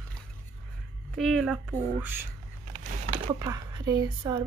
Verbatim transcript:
Trilapús. Hoppá, rénszar.